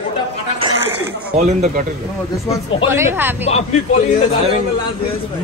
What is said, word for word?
All in the gutter. No, this one's all in the having. Falling in the gutter.